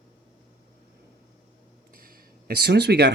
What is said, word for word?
As soon as we got